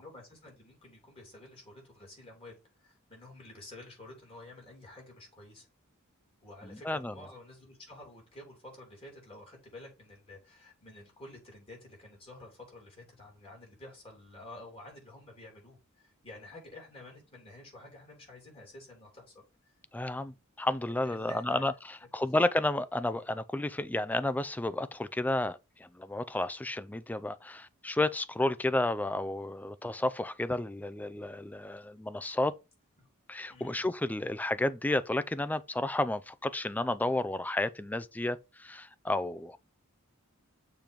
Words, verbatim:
ربع اساسا اللي ممكن يكون بيستغل شهرته في غسيل الاموال، منهم اللي بيستغل شهرته ان هو يعمل اي حاجه مش كويسه. وعلى فكره أنا معظم الناس دول اتشهروا واتجابوا الفتره اللي فاتت، لو اخدت بالك من ال من ال كل الترندات اللي كانت ظاهره الفتره اللي فاتت عن عن اللي بيحصل او عن اللي هم بيعملوه، يعني حاجه احنا ما نتمناهاش وحاجه احنا مش عايزينها اساسا انها تحصل. لا يا عم، الحمد لله. ال ده ال ده أنا أنا خُد ال بالك أنا م أنا ب أنا كل ف يعني أنا بس بابقى أدخل كده، يعني لمّا بادخل على السوشيال ميديا ب شوية scroll كده ب أو تصفُّح كده لل لل ل المنصات، إمم. وباشوف ال الحاجات ديّة، ولكن أنا بصراحة ما بافكّرش إن أنا أدوّر ورا حياة الناس ديّة أو